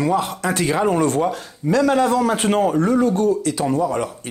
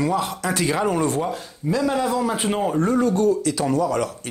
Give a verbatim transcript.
Noir intégral, on le voit. Même à l'avant maintenant, le logo est en noir. Alors,